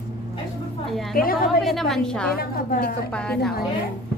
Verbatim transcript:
Ayan, nakabay naman siya. Hindi ko pa na-on.